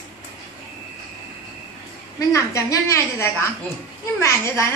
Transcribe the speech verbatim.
Mình nằm chậm nhanh ngay thì tại cả. Ừ. Nhưng mà như tại